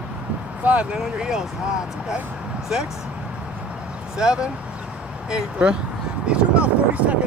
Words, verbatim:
Five, land on your heels. Ah, it's okay. Six, seven, eight. These are about thirty seconds.